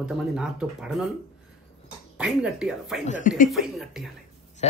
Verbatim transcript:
కొంతమంది నాతో పడనోళ్ళు fine కట్టియాలి fine కట్టియాలి fine కట్టియాలి